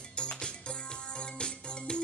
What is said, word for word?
(no speech)